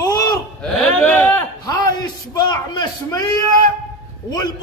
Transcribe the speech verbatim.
هيشبع مشمية والب